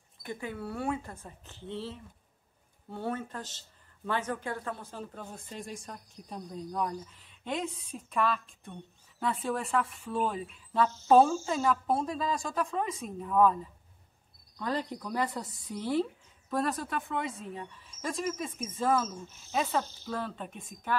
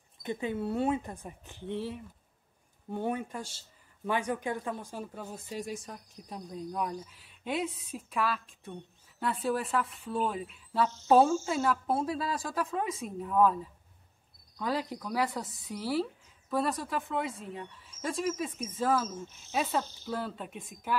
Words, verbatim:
porque tem muitas aqui, muitas, mas eu quero estar mostrando para vocês isso aqui também, olha. Esse cacto, nasceu essa flor na ponta, e na ponta ainda nasceu outra florzinha, olha. Olha aqui, começa assim, depois nasceu outra florzinha. Eu estive pesquisando essa planta, que esse cacto,